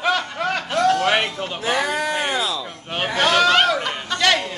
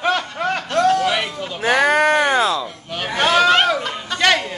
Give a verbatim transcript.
Wait till the now.